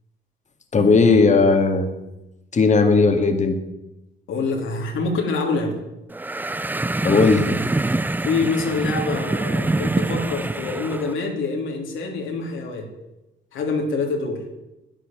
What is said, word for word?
طب ايه آه، تيجي نعمل ايه ولا ايه الدنيا؟ اقول لك احنا ممكن نلعبوا لعبه. طب قول لي. في مثلا لعبه، انت تفكر في يا اما جماد يا اما انسان يا اما حيوان، حاجه من الثلاثه دول.